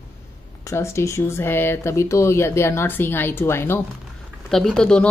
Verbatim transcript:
Trust issues है, तभी तो they are not seeing I to I. No तभी तो दोनों